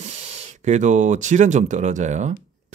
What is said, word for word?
그래도 질은 좀 떨어져요.